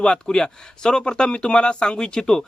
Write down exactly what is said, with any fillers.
सुरुवात करूया। सर्वप्रथम मी तुम्हाला सांगू इच्छितो